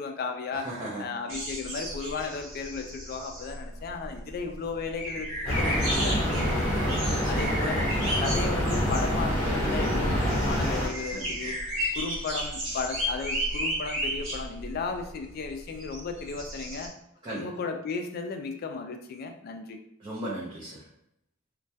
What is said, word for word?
காவியா அபிஷேகம் மாதிரி பொதுவான ஏதோ ஒரு பேர்கள் வச்சுருவாங்க அப்படிதான் நினைச்சேன். ஆனால் இதுல இவ்வளோ வேலைகள் இருக்கு. குறும்படம் பட அது குறும்படம் பெரிய படம் இந்த எல்லா விஷய விஷயங்களும் ரொம்ப தெளிவாக சொன்னீங்க. உங்க கூட பேசினதுல மிக்க மகிழ்ச்சிங்க. நன்றி. ரொம்ப நன்றி சார்.